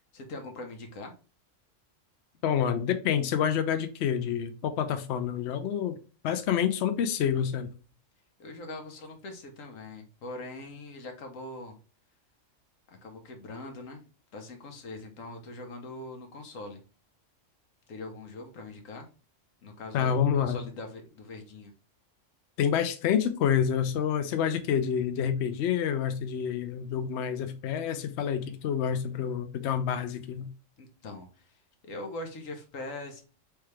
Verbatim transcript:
Você tem algum pra me indicar? Então, mano, depende. Você gosta de jogar de quê? De qual plataforma? Eu jogo basicamente só no P C, você. Eu jogava só no P C também, porém ele acabou acabou quebrando, né? Tá sem conserto, então eu tô jogando no console. Teria algum jogo pra me indicar? No caso, Tá, o vamos lá. console da ve- do Verdinho. Tem bastante coisa. Eu sou... Você gosta de quê? De, de R P G? Gosta de jogo mais F P S? Fala aí, o que que tu gosta pra eu, pra eu ter uma base aqui? Então, eu gosto de F P S,